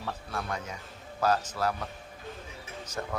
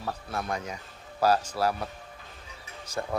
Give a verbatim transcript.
Selamat namanya, Pak Slamet, seorang